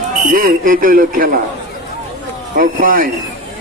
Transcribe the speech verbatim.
যে এইটা হলো খেলা। ফাইন।